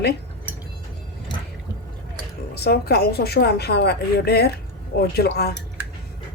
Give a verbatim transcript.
sababkan ugu soo shubaa maxaa waa riyo dheer oo jilca